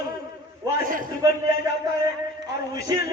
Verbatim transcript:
वहां से सुगंध लिया जाता है और उसी